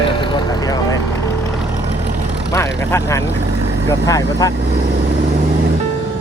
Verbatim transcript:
ทุกคนเที่ยวไปมากกระทัดหันเกือบถ่ายกระทัด